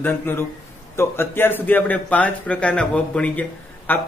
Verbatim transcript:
દંતનું રૂપ। તો અત્યાર સુધી આપણે પાંચ પ્રકારના વર્બ ભણી ગયા।